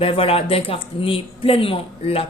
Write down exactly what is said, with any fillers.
ben voilà, d'incarner pleinement la